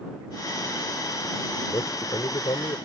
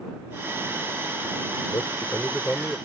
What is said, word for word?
Bos, kita nih ke tamu.